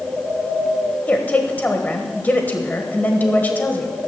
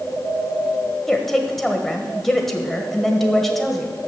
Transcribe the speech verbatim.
Here, take the telegram, give it to her, and then do what she tells you.